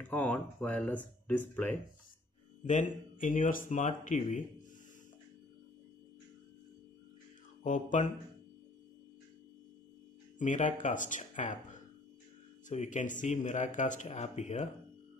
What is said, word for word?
on wireless display. Then in your smart T V, open Miracast app. So you can see Miracast app here.